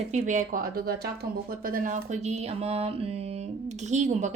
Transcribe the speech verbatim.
ꯁꯦꯠꯄꯤꯕ ꯌꯥꯏꯀꯣ ꯑꯗꯨꯒ ꯆꯥꯛ ꯊꯣꯡꯕ ꯈꯣꯠꯄꯗꯅ ꯑꯩꯈꯣꯏꯒꯤ ꯑꯃ ꯘꯤꯒꯨꯝꯕ